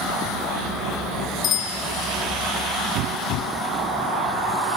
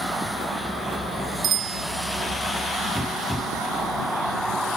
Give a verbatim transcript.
(no speech)